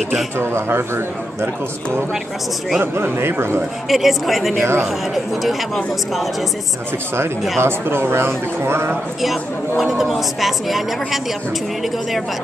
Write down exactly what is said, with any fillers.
Dental, the Harvard Medical School. Right across the street. What a, what a neighborhood. It is quite the neighborhood. Yeah. We do have all those colleges. It's, That's exciting. The yeah. hospital around the corner. Yeah, one of the most fascinating. I never had the opportunity to go there, but